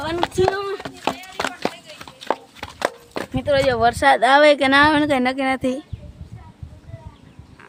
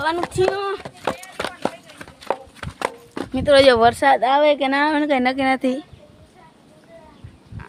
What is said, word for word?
મિત્રો જો વરસાદ આવે કે ના આવે ને કઈ નક્કી નથી.